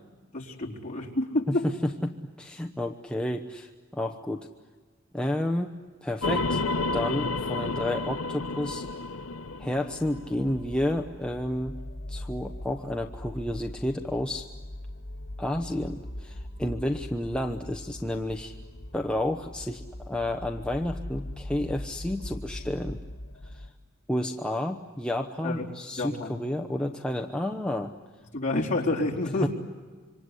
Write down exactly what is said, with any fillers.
Das stimmt wohl. Okay, auch gut. Ähm, perfekt. Dann von den drei Oktopus-Herzen gehen wir ähm, zu auch einer Kuriosität aus Asien. In welchem Land ist es nämlich Brauch, sich äh, an Weihnachten K F C zu bestellen? U S A, Japan, Ähm, Japan. Südkorea oder Thailand? Ah, Musst du gar nicht weiterreden.